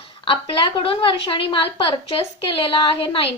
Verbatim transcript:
आपल्याकडून वर्षांनी माल परचेस केलेला आहे नाईन